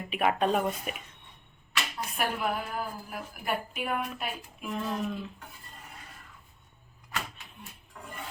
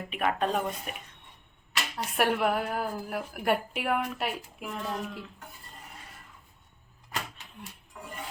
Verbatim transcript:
గట్టిగా అట్టల్లాగా వస్తాయి. అసలు బాగా గట్టిగా ఉంటాయి తినడానికి.